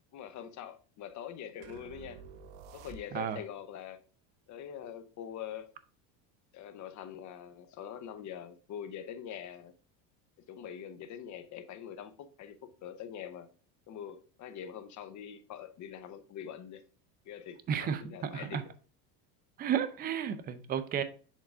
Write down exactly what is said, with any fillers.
Mà hôm sau mà tối về trời mưa nữa nha. Lúc mà về tới à. Sài Gòn là tới uh, khu uh, nội thành, uh, sau đó năm giờ vừa về đến nhà, chuẩn bị gần về đến nhà chạy khoảng mười lăm phút hai mươi phút nữa tới nhà mà nó mưa. Nó về mà hôm sau đi đi làm bị bệnh vậy. Ghê thiệt. Ok.